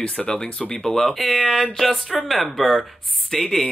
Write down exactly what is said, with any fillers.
so the links will be below. And just remember, stay dangerous.